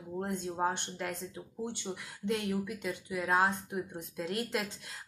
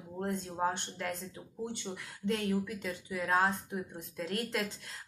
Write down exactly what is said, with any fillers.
ulazi u vašu desetu kuću, gde je Jupiter, tu je rast, tu je prosperitet,